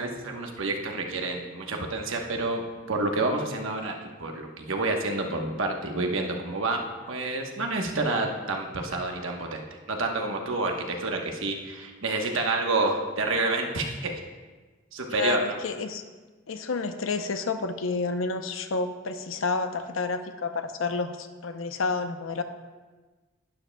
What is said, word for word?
A veces algunos proyectos requieren mucha potencia, pero por lo que vamos haciendo ahora y por lo que yo voy haciendo por mi parte y voy viendo cómo va, pues no necesitará tan pesado ni tan potente. No tanto como tú, arquitectura, que sí necesitan algo terriblemente superior, Claro, es ¿no? que es, es un estrés eso porque al menos yo precisaba tarjeta gráfica para hacer los renderizados, los modelos.